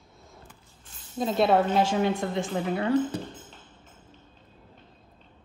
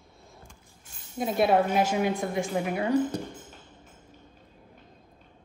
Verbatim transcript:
I'm gonna get our measurements of this living room.